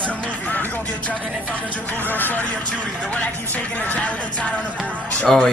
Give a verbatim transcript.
It's a movie. We gon' get drunk and then fuck a jacuzzi. Shorty a cutie. The one I keep shaking the jaw with the tie on the booty. Oh,